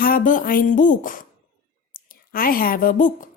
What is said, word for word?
habe ein Buch. I have a book.